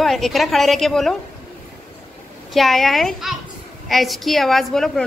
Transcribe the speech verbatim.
इकरा खड़े रह के बोलो क्या आया है। एच की आवाज बोलो।